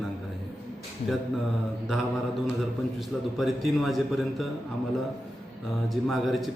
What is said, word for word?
दिनांक आहे त्यात दहा बारा दोन हजार पंचवीसला दुपारी तीन वाजेपर्यंत आम्हाला जी माघारीची